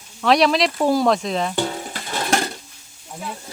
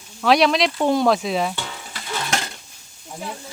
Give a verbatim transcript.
อ๋อยังไม่ได้ปรุงบ่เสืออันนี้